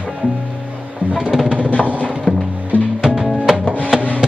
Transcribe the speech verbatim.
(no speech)